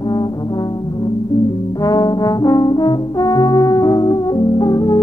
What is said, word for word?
(no speech)